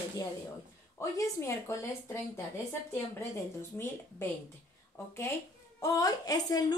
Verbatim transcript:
el día de hoy. Hoy es miércoles treinta de septiembre del dos mil veinte, ¿ok? Hoy es el